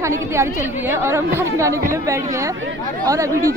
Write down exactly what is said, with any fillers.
खाने की तैयारी चल रही है और हम खाने खाने के लिए बैठ गए हैं और अभी